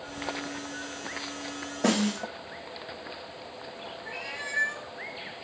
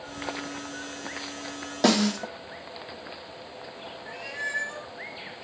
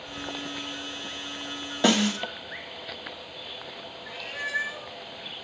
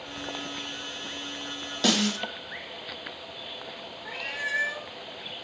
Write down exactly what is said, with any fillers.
(no speech)